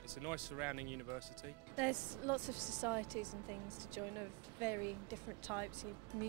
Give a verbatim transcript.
It's a nice surrounding university. There's lots of societies and things to join of varying different types,